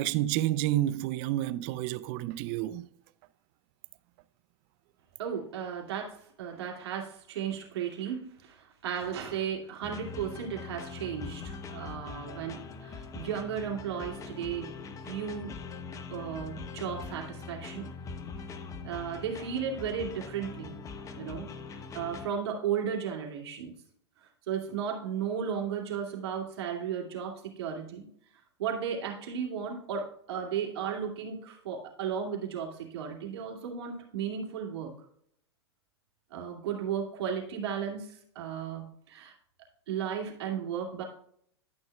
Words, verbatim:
Action changing for younger employees according to you? Oh, uh, that's uh, that has changed greatly. I would say one hundred percent it has changed. Uh, when younger employees today view uh, job satisfaction, uh, they feel it very differently, you know, uh, from the older generations. So it's not no longer just about salary or job security. What they actually want, or uh, they are looking for, along with the job security, they also want meaningful work, uh, good work quality balance, uh, life and work balance,